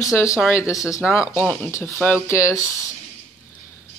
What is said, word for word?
I'm so sorry this is not wanting to focus.